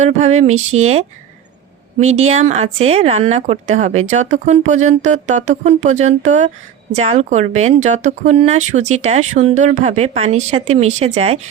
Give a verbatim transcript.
সুন্দরভাবে মিশিয়ে মিডিয়াম আঁচে রান্না করতে হবে। যতক্ষণ পর্যন্ত ততক্ষণ পর্যন্ত জাল করবেন যতক্ষণ না সুজিটা সুন্দরভাবে পানির সাথে মিশে যায়